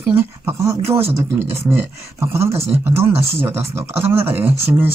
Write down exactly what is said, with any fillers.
ね、まあ、この行事の時にですね、まあ、子供たちね、まあ、どんな指示を出すのか、頭の中でね、シミュレーション